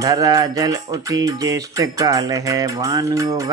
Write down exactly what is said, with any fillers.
धरा जल अति ज्येष्ठ काल है, भानु